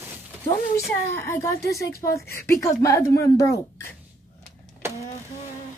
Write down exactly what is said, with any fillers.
The only reason I got this Xbox because my other one broke. Uh-huh.